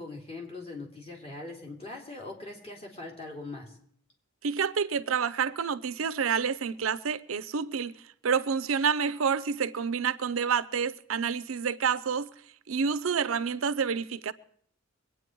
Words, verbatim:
con ejemplos de noticias reales en clase o crees que hace falta algo más? Fíjate que trabajar con noticias reales en clase es útil, pero funciona mejor si se combina con debates, análisis de casos y uso de herramientas de verificación.